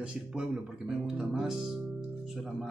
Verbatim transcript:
decir pueblo porque me gusta más, suena más